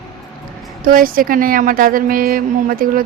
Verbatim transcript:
তো এসে এখানে আমার দাদার মেয়ে মোমবাতিগুলো